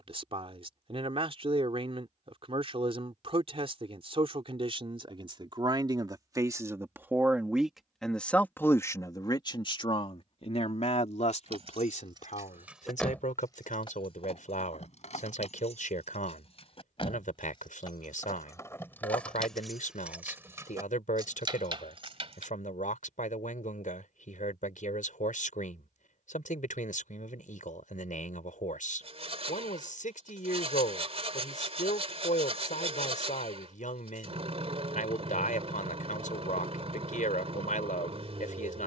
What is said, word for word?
despised, and in a masterly arraignment of commercialism, protests against social conditions, against the grinding of the faces of the poor and weak, and the self-pollution of the rich and strong, in their mad lust for place and power. Since I broke up the council with the Red Flower, since I killed Shere Khan, none of the pack could fling me aside. More cried the new smells, the other birds took it over, and from the rocks by the Wengunga he heard Bagheera's hoarse scream, something between the scream of an eagle and the neighing of a horse. One was sixty years old, but he still toiled side by side with young men. And I will die upon the council rock, Bagheera, whom I love, if he is not